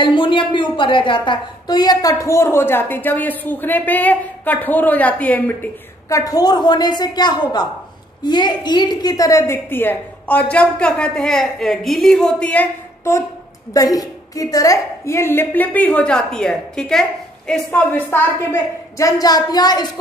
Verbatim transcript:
Aluminium भी ऊपर रह जाता है, तो ये कठोर हो जाती है। जब ये सूखने पे कठोर हो जाती है मिट्टी, कठोर होने से क्या होगा, ये ईंट की तरह दिखती है, और जब क्या कहते हैं गीली होती है तो दही की तरह ये लिपलिपी हो जाती है। ठीक है, इसका विस्तार के में जनजातियां इसको